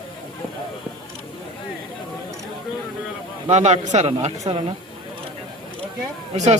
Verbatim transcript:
నా ఒక్కసారన్నా ఒక్కసారన్నా సార్